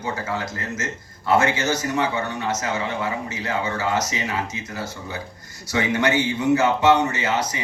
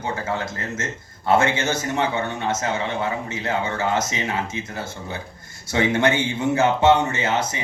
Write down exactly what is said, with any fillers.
போட்ட காலத்துலேருந்து அவருக்கு ஏதோ சினிமாவுக்கு வரணும்னு ஆசை, அவரால் வர முடியல, அவரோட ஆசையை நான் தீர்த்ததாக சொல்லுவார். ஸோ இந்த மாதிரி இவங்க அப்பாவனுடைய ஆசை